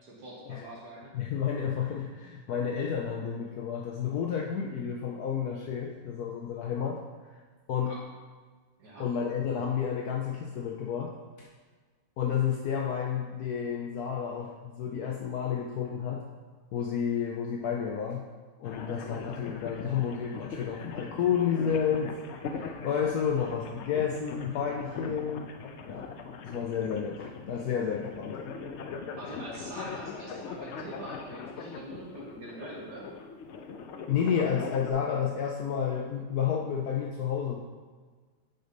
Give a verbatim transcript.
Sofort zum Straßenbahn. Meine, meine Eltern haben den mitgebracht. Das ist 'n roter Glutegel vom Auener Schild. Das ist aus unserer Heimat. Und Ah. und Ja. meine Eltern haben mir eine ganze Kiste mitgebracht. Und das ist der Wein, den Sarah auch so die ersten Male getrunken hat, wo sie wo sie bei mir war. Und das war natürlich geil. Da haben wir uns irgendwann schön auf den Balkon gesetzt, weißt du, noch was gegessen, 'n Weinchen. Ja, das war sehr, sehr nett. Das ist sehr, sehr entspannt. Also, als Sarah das erste Mal bei dir war, dementsprechend der Berührungspunkt generell, oder? Ne, ne, als als Sarah das erste Mal ü überhaupt mit bei mir zu Hause